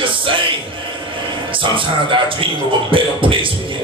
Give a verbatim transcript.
Just saying. Sometimes I dream of a better place we can